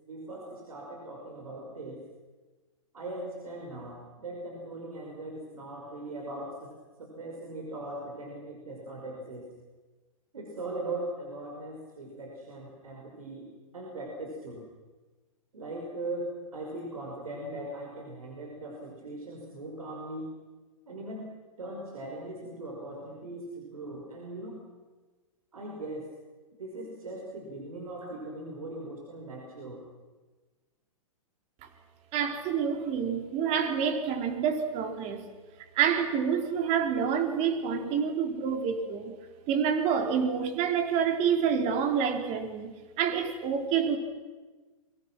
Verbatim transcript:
we first started talking about this, I understand now that controlling anger is not really about su- suppressing it or pretending it does not exist. It's all about awareness, reflection, empathy, and practice too. Like, uh, I feel confident that I can handle tough situations more calmly and even turn challenges into opportunities to grow. And you know, I guess this is just the beginning of becoming more emotional mature. Absolutely, you have made tremendous progress, and the tools you have learned will continue to grow with you. Remember, emotional maturity is a long life journey, and it's okay to